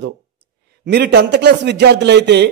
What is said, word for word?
మీరు tenth class విద్యార్థులైతే